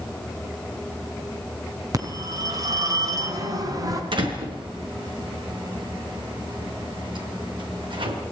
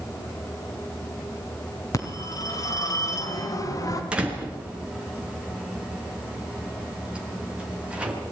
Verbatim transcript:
(no speech)